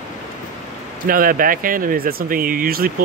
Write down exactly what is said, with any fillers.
Now that backhand, I mean, is that something you usually pull